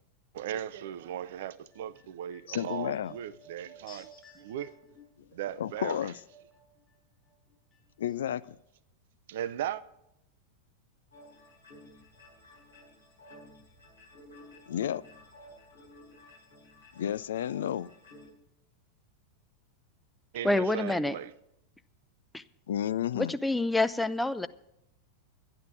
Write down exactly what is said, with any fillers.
answer is going to have to fluctuate Simple along math. with that con with that of variance. Course. Exactly. And now, yep. Yes and no. Wait, wait a minute. Mm-hmm. What you mean yes and no?